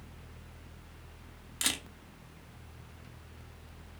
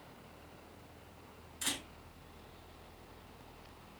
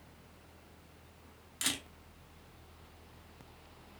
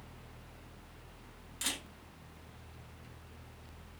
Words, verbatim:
(no speech)